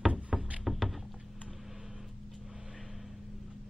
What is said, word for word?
(no speech)